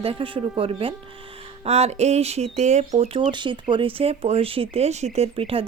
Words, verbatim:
দেখা শুরু করবেন। আর এই শীতে প্রচুর শীত পড়েছে, শীতে শীতের পিঠা